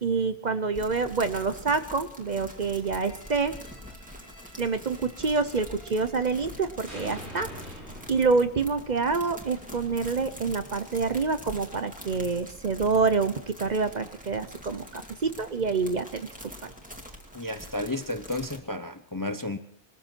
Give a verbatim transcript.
Y cuando yo veo, bueno, lo saco, veo que ya esté, le meto un cuchillo. Si el cuchillo sale limpio es porque ya está. Y lo último que hago es ponerle en la parte de arriba como para que se dore un poquito arriba, para que quede así como cafecito, y ahí ya tenés tu pan. Ya está listo entonces para comerse un